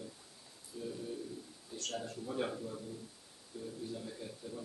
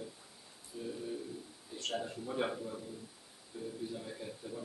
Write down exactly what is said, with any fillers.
és ráadásul magyar tulajdonú üzemeket,